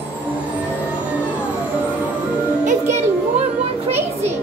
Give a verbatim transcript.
It's getting more and more crazy.